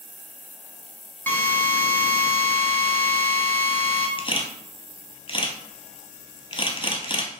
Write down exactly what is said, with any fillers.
(no speech)